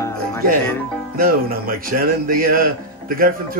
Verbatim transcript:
Uh, Mike yeah. Shannon? No, not Mike Shannon. The uh, the guy from two